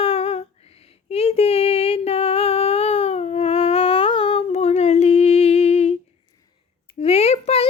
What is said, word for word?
ఇదే నా మురళి రేపల్